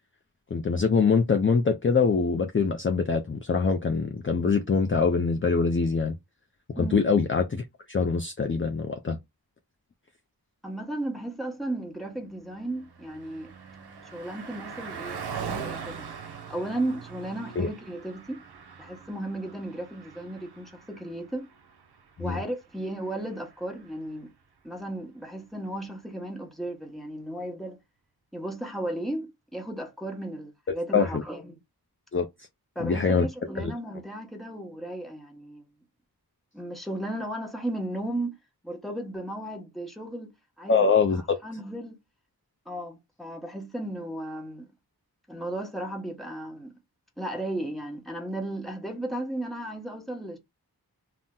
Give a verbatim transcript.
كنت ماسكهم منتج منتج كده وبكتب المقاسات بتاعتهم. بصراحة هو كان كان بروجكت ممتع قوي بالنسبة لي ولذيذ يعني. وكان طويل قوي، قعدت فيه حوالي شهر ونص تقريبا وقتها. عامة انا بحس اصلا ان الجرافيك ديزاين يعني شغلانة الناس اللي بيشتغلوا كده، اولا شغلانة محتاجة كرياتيفيتي. بحس مهم جدا الجرافيك ديزاينر يكون شخص كرياتيف مم. وعارف يولد افكار. يعني مثلا بحس ان هو شخص كمان observable، يعني ان هو يفضل يبص حواليه ياخد افكار من الحاجات اللي اه حواليه. بالظبط. دي فبحس حاجة ان من هي الحاجات شغلانة اللي- ممتعة كده ورايقة يعني. مش شغلانة لو انا صاحي من النوم مرتبط بموعد شغل اه عايزة اه اصحى بالظبط. انزل. اه فبحس انه آم، الموضوع الصراحة بيبقى لا رايق. يعني انا من الاهداف بتاعتي ان انا عايزة اوصل